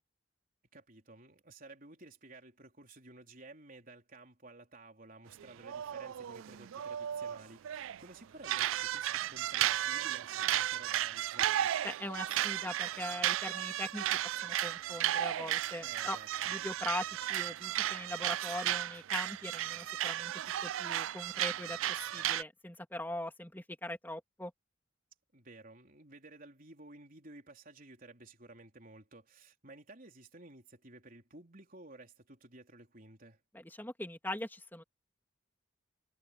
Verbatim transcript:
Capito. Sarebbe utile spiegare il percorso di un O G M dal campo alla tavola, mostrando le differenze con i uno, prodotti tradizionali. due, tre. Come si può rendere tutto questo comprensibile a chi però davanti? Cioè, è una sfida perché i termini tecnici possono confondere a volte, però Eh, video pratici o visite nei laboratori o nei campi rendono sicuramente tutto più concreto ed accessibile, senza però semplificare troppo. Vero, vedere dal vivo o in video i passaggi aiuterebbe sicuramente molto. Ma in Italia esistono iniziative per il pubblico o resta tutto dietro le quinte? Beh, diciamo che in Italia ci sono